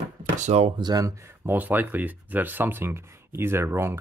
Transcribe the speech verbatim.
So then most likely there's something either wrong